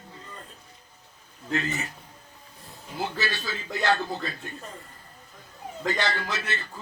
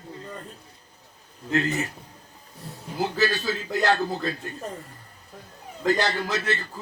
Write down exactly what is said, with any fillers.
délire mu gën a sori ba yàgg mu gën jege ba yàgg ma dégg